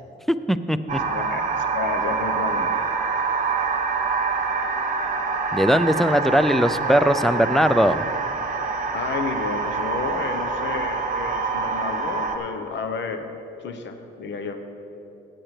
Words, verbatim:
¿De dónde son naturales los perros San Bernardo? Ay, mi Dios, yo eh, no sé, eh, sin embargo, pues, a ver, Suiza, diría yo.